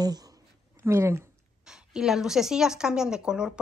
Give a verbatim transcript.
Miren. Y las lucecillas cambian de color.